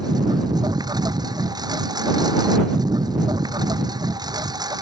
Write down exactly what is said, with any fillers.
(no speech)